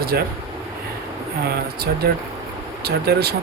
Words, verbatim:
charger charger চার্জারের সাথে